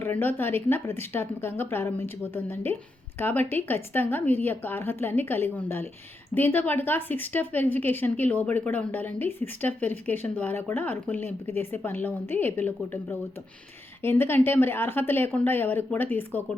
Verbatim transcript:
రెండో తారీఖున ప్రతిష్టాత్మకంగా ప్రారంభించబోతోందండి. కాబట్టి ఖచ్చితంగా మీరు ఈ యొక్క అర్హతలన్నీ కలిగి ఉండాలి. దీంతోపాటుగా సిక్స్ స్టెప్ వెరిఫికేషన్కి లోబడి కూడా ఉండాలండి. సిక్స్ స్టెప్ వెరిఫికేషన్ ద్వారా కూడా అర్హుల్ని ఎంపిక చేసే పనిలో ఉంది ఏపీలో కూటమి ప్రభుత్వం. ఎందుకంటే మరి అర్హత లేకుండా ఎవరికి కూడా తీసుకోకూడదు.